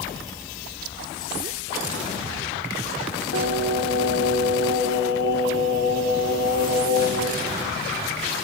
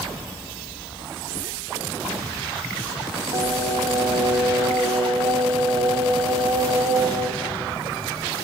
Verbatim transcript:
(no speech)